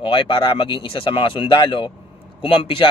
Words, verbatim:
Okay, para maging isa sa mga sundalo, kumampi siya